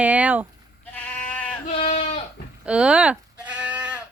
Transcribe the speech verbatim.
แล้วเออ